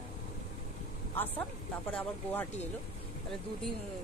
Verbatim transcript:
আসাম, তারপরে আবার গুয়াহাটি এলো। তাহলে দুদিন